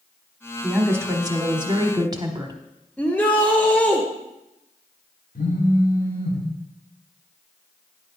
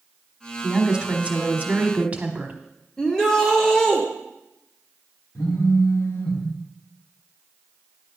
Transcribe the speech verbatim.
The youngest twin, Zillow, is very good-tempered. No!